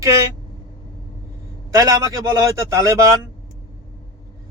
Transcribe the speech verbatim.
কে? তাহলে আমাকে বলা হয়তো তালেবান,